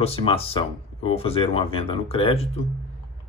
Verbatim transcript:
aproximação. Eu vou fazer uma venda no crédito.